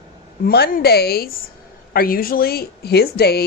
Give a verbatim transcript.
Mondays are usually his days.